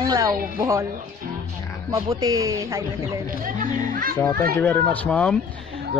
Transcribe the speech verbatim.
Langlaw, Bohol. Mabuti, Haile Helele. So thank you very much, ma'am.